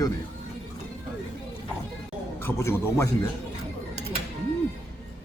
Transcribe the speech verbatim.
갑오징어 너무 맛있네. 음.